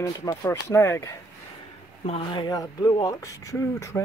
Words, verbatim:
Into my first snag, my uh, Blue Ox True Trail.